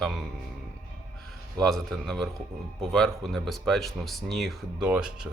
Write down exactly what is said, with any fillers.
там лазити наверху, поверху небезпечно, сніг, дощ,